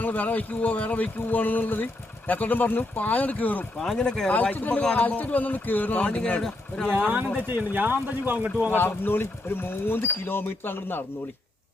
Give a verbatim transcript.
ഞങ്ങൾ വേറെ വയ്ക്ക് പോവാ വേറെ വയ്ക്ക് പോവാണെന്നുള്ളത് എത്തോട്ടം പറഞ്ഞു പാഞ്ഞോട് കേറും അഴിച്ചിട്ട് വന്നു കേറും. ഞാൻ എന്താ ചെയ്യണ്ടത്? ഞാൻ എന്താ അങ്ങോട്ട് പോകാൻ നടന്നോളി, ഒരു മൂന്ന് കിലോമീറ്റർ അങ്ങോട്ട് നടന്നോളി.